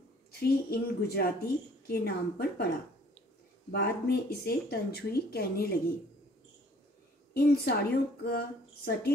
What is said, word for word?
Three इन गुजराती के नाम पर पड़ा। बाद में इसे तंजहुई कहने लगे। इन साड़ियों का सटे